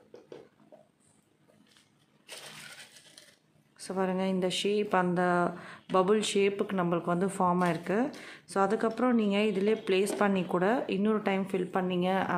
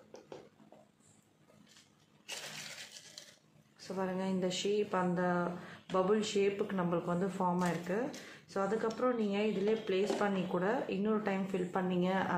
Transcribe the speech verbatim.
So பாருங்கள், இந்த shape அந்த பபுள் ஷேப்புக்கு நம்மளுக்கு வந்து ஃபார்ம் ஆயிருக்கு. ஸோ அதுக்கப்புறம் நீங்கள் இதிலே ப்ளேஸ் பண்ணி கூட இன்னொரு டைம் ஃபில் பண்ணிங்க